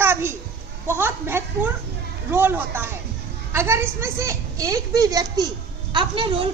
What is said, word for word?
का भी बहुत महत्वपूर्ण रोल होता है। अगर इसमें से एक भी व्यक्ति अपने रोल